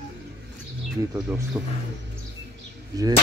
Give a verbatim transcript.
जी तो दोस्तों ये